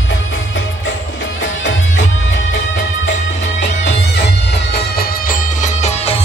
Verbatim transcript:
(no speech)